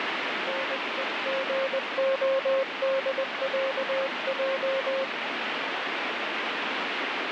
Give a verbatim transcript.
(no speech)